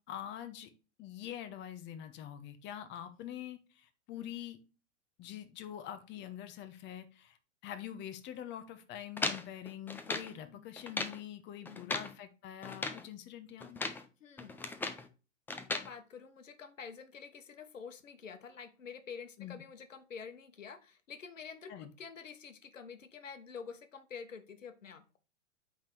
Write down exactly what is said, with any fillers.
आज ये एडवाइस देना चाहोगे? क्या आपने पूरी जी जो आपकी यंगर सेल्फ है, have you wasted a lot of time comparing? कोई रिपरकशन हुई, कोई बुरा इफ़ेक्ट आया, कुछ इंसिडेंट याद है? हुँ। मैं बात करूँ मुझे कंपैरिज़न के लिए किसी ने फ़ोर्स नहीं किया था लाइक मेरे पेरेंट्स ने हुँ, कभी मुझे कंपेयर नहीं किया, लेकिन मेरे अंदर खुद करेक्ट, के अंदर इस चीज़ की कमी थी कि मैं लोगों से कंपेयर करती थी अपने आप को।